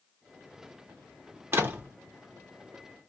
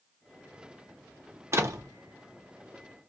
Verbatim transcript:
(no speech)